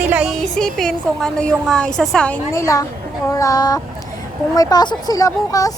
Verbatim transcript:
nila iisipin kung ano yung uh, isasign nila or uh, kung may pasok sila bukas,